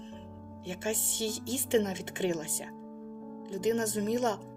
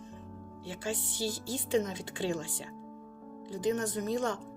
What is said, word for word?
якась їй істина відкрилася. Людина зуміла